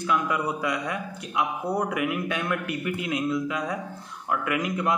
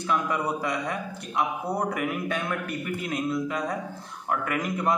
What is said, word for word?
इसका अंतर होता है कि आपको ट्रेनिंग टाइम में टीपीटी नहीं मिलता है और ट्रेनिंग के बाद